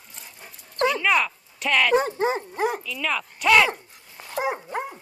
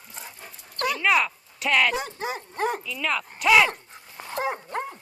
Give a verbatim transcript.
Enough, Ted! Enough, Ted!